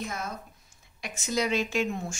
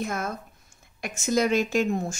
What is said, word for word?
We have accelerated motion.